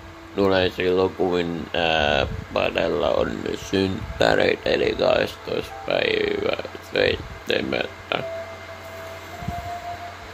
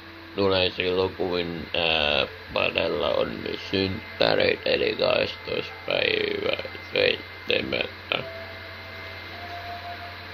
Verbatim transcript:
tulee silloin, kun ää, Padella on synttäreitä, eli kahdestoista päivä seitsemättä